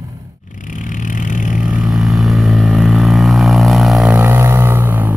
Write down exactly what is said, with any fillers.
(no speech)